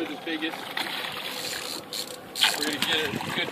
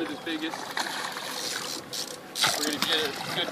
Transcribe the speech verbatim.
As big as we're gonna get a good